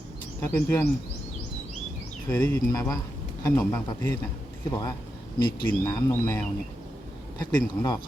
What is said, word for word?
ถ้าเพื่อนๆเคยได้ยินไหมว่าขนมบางประเภทนะที่บอกว่ามีกลิ่นน้ำนมแมวเนี่ยถ้ากลิ่นของดอก